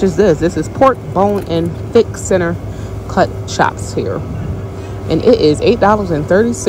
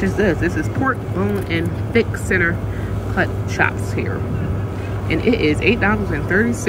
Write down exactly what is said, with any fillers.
is this? This is Pork, Bone, and Thick Center Cut Chops here. And it is eight dollars and thirty-six cents.